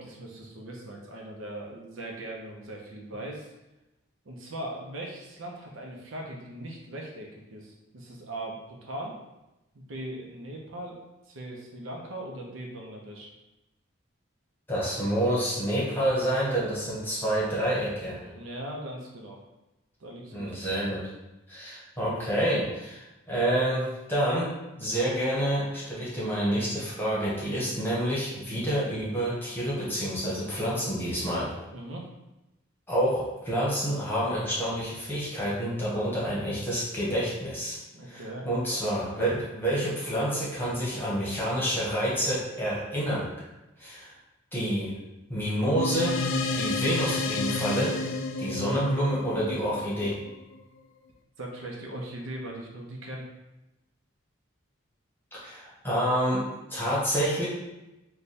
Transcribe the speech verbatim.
Das müsstest du wissen als einer, der sehr gerne und sehr viel weiß. Und zwar, welches Land hat eine Flagge, die nicht rechteckig ist? Ist es A. Bhutan, B. Nepal, C. Sri Lanka oder D. Bangladesch? Das muss Nepal sein, denn das sind zwei Dreiecke. Ja, ganz genau. Da liegst du. Hm, Sehr gut. Okay. Äh, dann sehr gerne stelle ich dir meine nächste Frage. Die ist nämlich wieder über Tiere beziehungsweise Pflanzen diesmal. Mhm. Auch Pflanzen haben erstaunliche Fähigkeiten, darunter ein echtes Gedächtnis. Okay. Und zwar, wel welche Pflanze kann sich an mechanische Reize erinnern? Die Mimose, die Venusfliegenfalle, die Sonnenblume oder die Orchidee? Sag vielleicht die Orchidee, weil ich nur die kenne. Ähm, tatsächlich